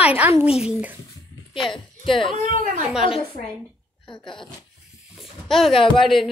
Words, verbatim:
Fine, I'm leaving. Yeah, good. I'm gonna go get my other friend. Oh god. Oh god, why didn't